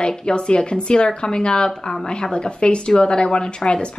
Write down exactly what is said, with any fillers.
Like you'll see a concealer coming up. Um, I have like a face duo that I want to try this